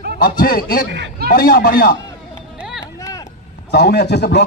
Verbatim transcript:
अच्छे एक बढ़िया बढ़िया साहू ने अच्छे से ब्लॉक